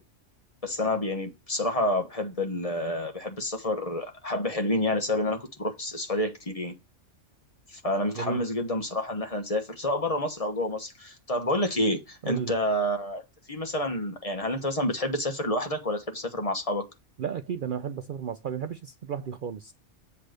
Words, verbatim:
بس انا يعني بصراحه بحب ال... بحب السفر حبه حلوين يعني، بسبب ان انا كنت بروح السعوديه كتير يعني. فانا جميل. متحمس جدا بصراحه ان احنا نسافر سواء بره مصر او جوه مصر. طب بقول لك ايه، قول انت لي. في مثلا يعني، هل انت مثلا بتحب تسافر لوحدك ولا تحب تسافر مع اصحابك؟ لا اكيد انا احب اسافر مع اصحابي، ما بحبش اسافر لوحدي خالص.